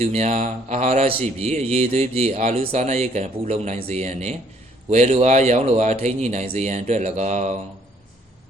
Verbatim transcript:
သူများအာဟာရရှိပြီးအရေးသွေးပြေအာလူစားနပ်ရိက္ခာဖူလုံနိုင်စေရန်နှင့်ဝယ်လိုအားရောင်းလိုအားထိန်းညှိနိုင်စေရန်အတွက်၎င်း